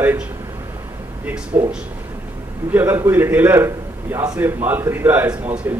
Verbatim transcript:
exports, क्योंकि अगर कोई रिटेलर यहाँ से माल खरीद रहा है स्मॉल स्केल